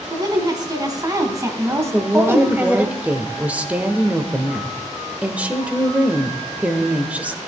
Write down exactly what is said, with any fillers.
The women had stood as silent sentinels. The wide white gate was standing open now, and she drew rein, peering anxiously.